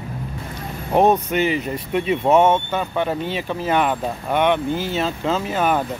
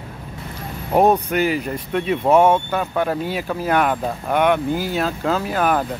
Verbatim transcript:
Ou seja, estou de volta para a minha caminhada, a minha caminhada.